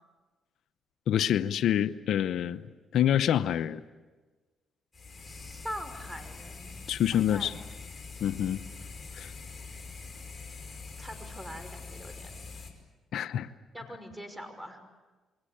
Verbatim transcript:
呃不是，他是呃，他应该是上海人，上海人，出生在上，上海人，嗯哼，猜不出来，感觉有点。要不你揭晓吧？